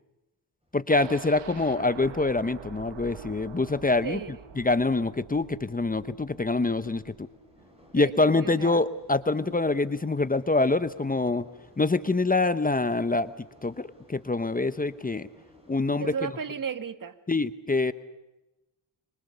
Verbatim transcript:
Porque antes era como algo de empoderamiento, ¿no? Algo de decir, búscate a alguien que, Sí. que gane lo mismo que tú, que piense lo mismo que tú, que tenga los mismos sueños que tú. Y actualmente yo, Exacto. actualmente cuando alguien dice mujer de alto valor, es como, no sé quién es la, la, la TikToker que promueve eso de que un Es hombre que, una peli negrita. sí, que